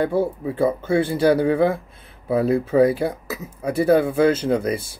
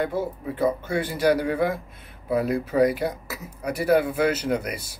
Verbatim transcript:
We've got Cruising Down the River by Lou Prager. I did have a version of this